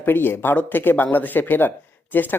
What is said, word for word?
পেরিয়ে ভারত থেকে বাংলাদেশে ফেরার চেষ্টা